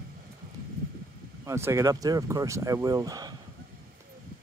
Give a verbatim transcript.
Once I get up there, of course, I will